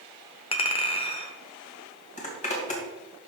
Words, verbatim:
(no speech)